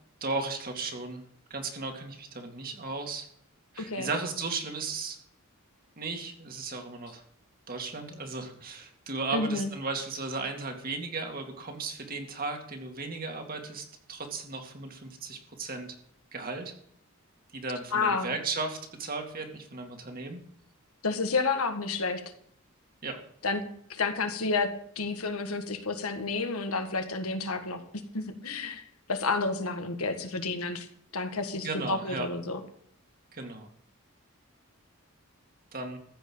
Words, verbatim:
Doch, ich glaube schon. Ganz genau kenne ich mich damit nicht aus. Okay. Die Sache ist, so schlimm ist es nicht. Es ist ja auch immer noch Deutschland. Also du arbeitest mhm. dann beispielsweise einen Tag weniger, aber bekommst für den Tag, den du weniger arbeitest, trotzdem noch fünfundfünfzig Prozent Gehalt, die dann von ah. der Gewerkschaft bezahlt werden, nicht von einem Unternehmen. Das ist ja dann auch nicht schlecht. Ja. Dann, dann kannst du ja die fünfundfünfzig Prozent nehmen und dann vielleicht an dem Tag noch was anderes machen, um Geld zu verdienen. Dann, dann kassierst genau, du auch wieder ja. und so. Genau. Dann